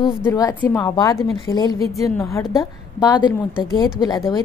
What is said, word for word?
نشوف دلوقتي مع بعض من خلال فيديو النهاردة بعض المنتجات والأدوات